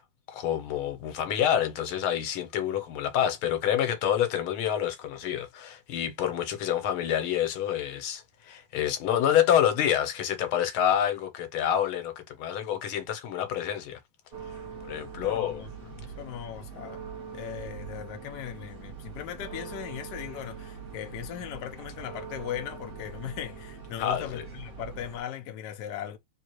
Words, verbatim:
como un familiar, entonces ahí siente uno como la paz, pero créeme que todos le tenemos miedo a lo desconocido y por mucho que sea un familiar y eso es, es no, no es de todos los días, que se te aparezca algo, que te hablen o que te pase algo, o que sientas como una presencia. Por ejemplo, No, eso no, o sea, eh, de verdad que me, me- me- simplemente pienso en eso y digo, bueno, que pienso en lo prácticamente en la parte buena, porque no me, no me ah, gusta sí. pensar en la parte mala, en que mira, hacer algo.